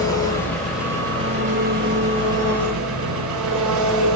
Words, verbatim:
(no speech)